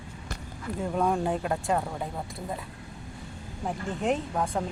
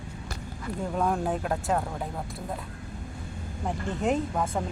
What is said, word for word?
இது இவ்வளோ இன்னைக்கு கிடச்ச அறுவடை பார்த்துருங்க. மல்லிகை, வாசம்